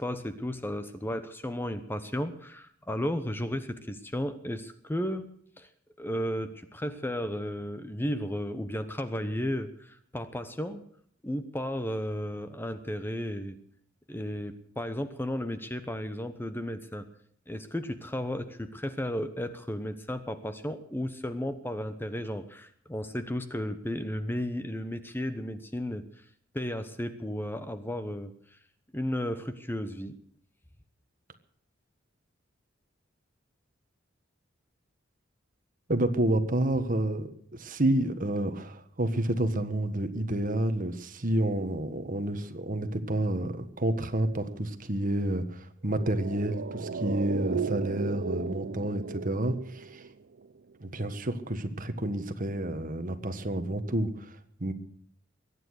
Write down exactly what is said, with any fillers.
passe et tout, ça, ça doit être sûrement une passion. Alors, j'aurais cette question, est-ce que euh, tu préfères euh, vivre euh, ou bien travailler par passion ou par euh, intérêt? Et, et, par exemple, prenons le métier par exemple de médecin. Est-ce que tu travailles, tu préfères être médecin par passion ou seulement par intérêt? Genre, on sait tous que le, pa- le, mé- le métier de médecine paye assez pour euh, avoir euh, une fructueuse vie. Eh ben, pour ma part, euh, si euh, on vivait dans un monde idéal, si on on ne s- on n'était pas euh, contraint par tout ce qui est euh, matériel, tout ce qui est euh, salaire, euh, montant, et cetera, bien sûr que je préconiserais euh, la passion avant tout.